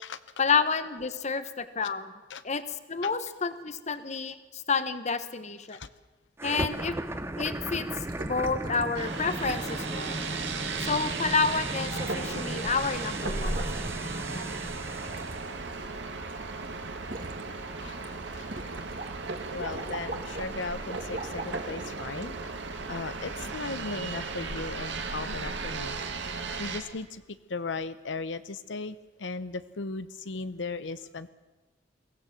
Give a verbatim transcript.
Palawan deserves the crown. It's the most consistently stunning destination. And if it fits both our preferences too. So Palawan is officially our number one. Well, then Siargao can take second place, right? Uh, it's like Manila for you and Calvin for me. You just need to pick the right area to stay, and the food scene there is fantastic.